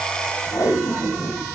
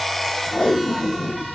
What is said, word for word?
(no speech)